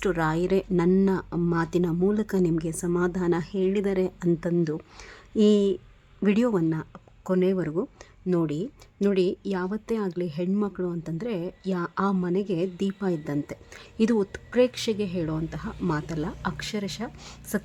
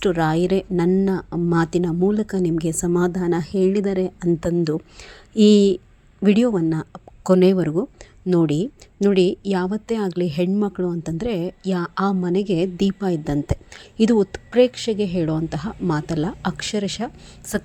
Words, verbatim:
ಎಷ್ಟು ರಾಯರೇ ನನ್ನ ಮಾತಿನ ಮೂಲಕ ನಿಮಗೆ ಸಮಾಧಾನ ಹೇಳಿದರೆ ಅಂತಂದು ಈ ವಿಡಿಯೋವನ್ನು ಕೊನೆವರೆಗೂ ನೋಡಿ ನೋಡಿ ಯಾವತ್ತೇ ಆಗಲಿ ಹೆಣ್ಮಕ್ಳು ಅಂತಂದರೆ ಯಾ ಆ ಮನೆಗೆ ದೀಪ ಇದ್ದಂತೆ. ಇದು ಉತ್ಪ್ರೇಕ್ಷೆಗೆ ಹೇಳುವಂತಹ ಮಾತಲ್ಲ, ಅಕ್ಷರಶಃ ಸತ್ಯ.